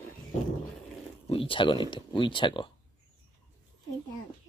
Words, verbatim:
কুই ছাগো নিতো কুই ছাগো